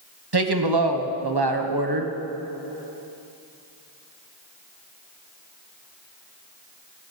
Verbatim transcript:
Taken below the latter order,